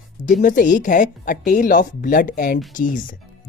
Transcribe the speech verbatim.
जिनमें से एक है अ टेल ऑफ ब्लड एंड चीज,